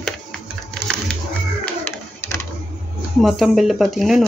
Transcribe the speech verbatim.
மொத்தம் பில்லு பார்த்தீங்கன்னா